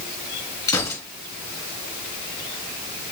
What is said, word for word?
(no speech)